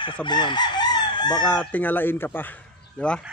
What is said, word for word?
sa sabungan. Baka tingalain ka pa, di ba?